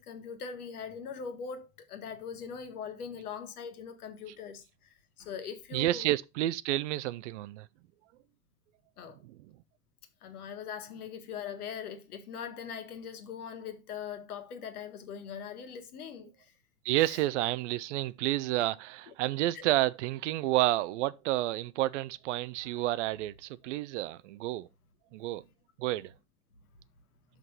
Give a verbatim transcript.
computer, we had, you know, robot that was, you know, evolving alongside, you know, computers. So if Yes, you, yes. Please tell me something on that. oh, I know, I was asking like if you are aware. If if not, then I can just go on with the topic that I was going on. Are you listening? Yes, yes. I am listening. Please. Uh, I'm just uh, thinking wha- what uh, important points you are added. So please uh, go, go, go ahead.